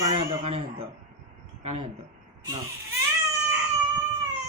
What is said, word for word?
কানে হাত দাও, কানে হাত দাও, কানে হাত দাও, নাও।